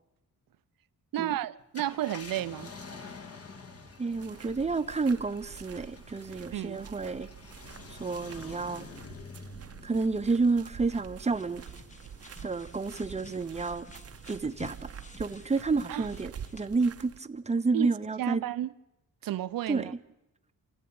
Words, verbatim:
那那会很累吗？诶，我觉得要看公司诶，就是有些嗯会说你要，可能有些就会非常像我们的公司，就是你要一直加班。就我觉得他们好像有点人力不足，但是没一直有要在加班，怎么会呢？对，